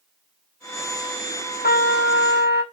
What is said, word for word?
(no speech)